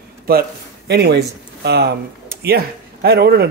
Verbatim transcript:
But anyways, um, yeah, I had ordered